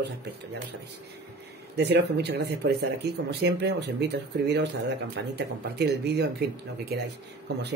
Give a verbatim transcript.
aspectos, ya lo sabéis. Deciros que muchas gracias por estar aquí, como siempre. Os invito a suscribiros, a dar a la campanita, a compartir el vídeo, en fin, lo que queráis, como siempre.